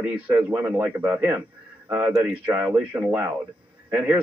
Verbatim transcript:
he says women like about him, uh, that he's childish and loud. And here's